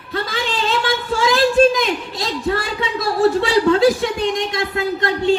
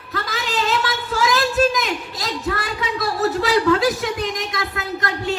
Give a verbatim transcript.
हमारे हेमंत सोरेन जी ने एक झारखंड को उज्जवल भविष्य देने का संकल्प लिया।